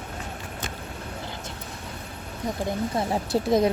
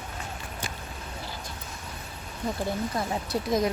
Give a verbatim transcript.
అక్కడ వెనకాల చెట్టు దగ్గర